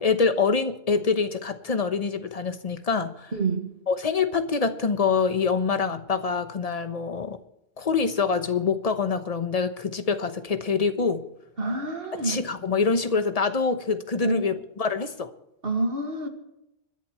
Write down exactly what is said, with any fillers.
애들 어린 애들이 이제 같은 어린이집을 다녔으니까 음. 뭐 생일 파티 같은 거 이 엄마랑 아빠가 그날 뭐 콜이 있어가지고 못 가거나 그러면 내가 그 집에 가서 걔 데리고 아. 같이 가고 막 이런 식으로 해서 나도 그, 그들을 위해 뭔가를 했어. 아.